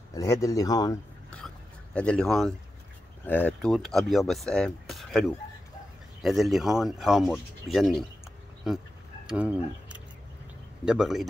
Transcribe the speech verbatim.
الهيد اللي هون، هذا اللي هون آه توت ابيض بس آه حلو. هذا اللي هون حامض بجنن. دبغ الايد.